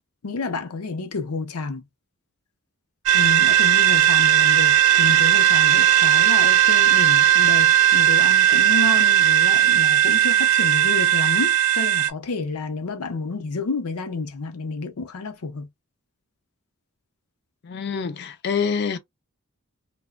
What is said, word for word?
Nghĩ là bạn có thể đi thử Hồ Tràm. Vì mình đã từng đi Hồ Tràm một lần rồi thì mình thấy Hồ Tràm cũng khá là ok, biển cũng đẹp, đồ ăn cũng ngon, với lại nó cũng chưa phát triển du lịch lắm, cho nên là có thể là nếu mà bạn muốn nghỉ dưỡng với gia đình chẳng hạn thì mình nghĩ cũng khá là phù hợp. Ừ. Ê,